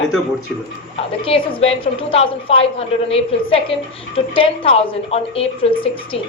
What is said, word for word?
Uh, the cases went from two thousand five hundred on April second to ten thousand on April sixteenth.